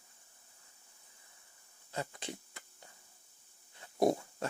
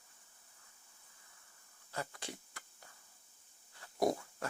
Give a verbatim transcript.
Upkeep. Oh,